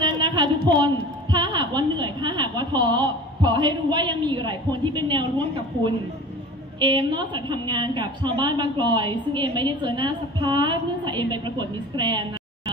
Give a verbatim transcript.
นั่นนะคะทุกคนถ้าหากว่าเหนื่อยถ้าหากว่าท้อขอให้รู้ว่ายังมีหลายคนที่เป็นแนวร่วมกับคุณเอมนอกจากทำงานกับชาวบ้านบางกลอยซึ่งเอมไม่ได้เจอหน้าสักพักเนื่องจากเอมไปประกวดมิสแกรนด์